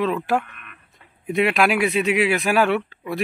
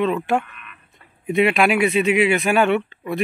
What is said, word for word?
রোডটা এদিকে টার্নিং গেছে, এদিকে গেছে না রোড।